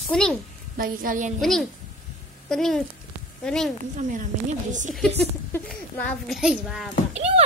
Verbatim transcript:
Kuning. Bagi kalian kuning. Ya. Kuning. Kuning. Ini kameramennya berisik, guys. Maaf guys, maaf. Ini